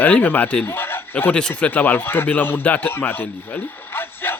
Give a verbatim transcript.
Ali, mais Martelly. Et côté soufflette là, va tomber dans mon tête Martelly. Ali.